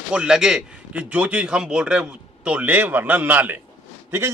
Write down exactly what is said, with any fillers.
आपको लगे कि जो चीज़ हम बोल रहे हैं तो लें वरना ना लें, ठीक है।